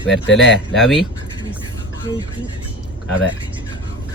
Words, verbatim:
വരട്ടെ അല്ലേ ലാവി? അതെ.